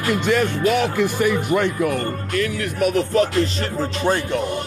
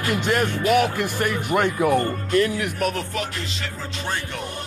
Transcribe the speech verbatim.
can just walk and say Draco in this motherfucking shit with Draco.